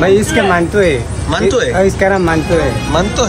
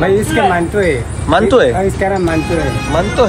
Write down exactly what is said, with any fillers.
भाई इसके मंतु है मंतु है इसका नाम मंतु है मंतु है।